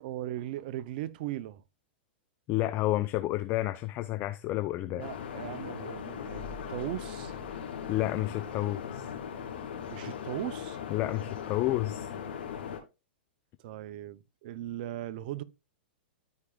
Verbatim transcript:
هو رجليه رجليه طويلة. لا هو مش ابو قردان، عشان حاسسك عايز تقول ابو قردان. لا يا عم ابو قردان ايه؟ الطاووس. لا مش الطاووس. مش الطاووس. لا مش الطاووس. طيب ال- الهدهد.